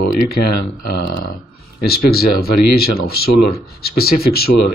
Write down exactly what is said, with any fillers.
You can uh, inspect the variation of solar, specific solar